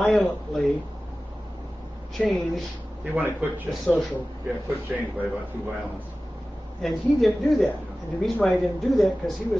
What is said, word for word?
violently change he wanted quick change. The social. Yeah, quick change, but about too violent. And he didn't do that. Yeah. And the reason why he didn't do that, because he was